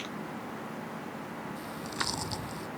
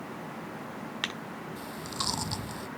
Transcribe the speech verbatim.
(no speech)